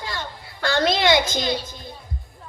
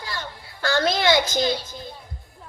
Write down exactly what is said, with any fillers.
আমি আছি।